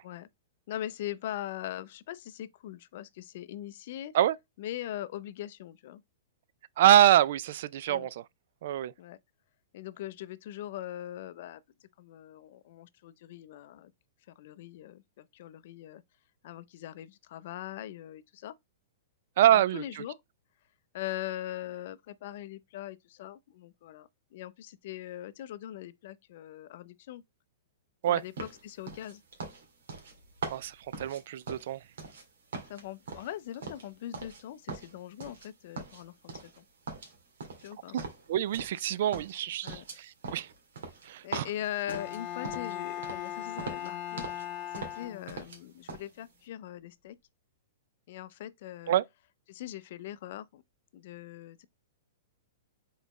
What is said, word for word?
Ouais. Non, mais c'est pas je sais pas si c'est cool, tu vois? Parce que c'est initié, Ah ouais? mais heu, obligation, tu vois? Ah oui, ça c'est Mmh. différent ça. Oui, oui. Ouais et donc heu, je devais toujours, heu, bah, tu sais comme, heu, on on mange toujours du riz, bah, faire le riz, heu, faire cuire le riz, heu, avant qu'ils arrivent du travail, heu et tout ça. Ah Genre oui, tous OK, les OK. jours, heu, préparer les plats et tout ça, donc voilà et en plus c'était, heu, tu sais aujourd'hui on a des plaques, heu, à induction, mais à Ouais. l'époque c'était c'est au gaz. Ah ça prend tellement plus de temps. Ça prend en fait, c'est pas que ça prend plus de temps, c'est que c'est dangereux en fait, heu, pour un enfant de sept ans. Tu sais ou pas? Oui, oui, effectivement, oui, je je Ouais. oui. Et et heu, une fois, tu sais, j'ai enfin il y a ça aussi, ça m'avait marqué, c'était, hem, je voulais faire cuire, heu, des steaks et en fait, heu, Ouais. tu sais, j'ai fait l'erreur de tu sais